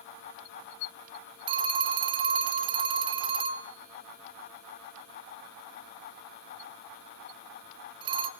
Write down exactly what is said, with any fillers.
(no speech)